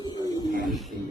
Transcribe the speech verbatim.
and